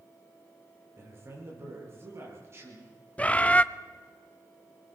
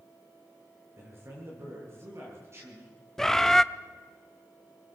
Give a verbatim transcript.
Then her friend the bird flew out of the tree